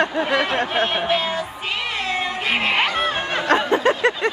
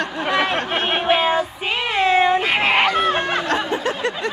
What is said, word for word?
We will see you.